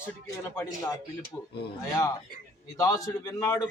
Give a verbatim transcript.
దాసుడికి వినపడింది ఆ పిలుపు. అయ్యా నీ దాసుడు విన్నాడు,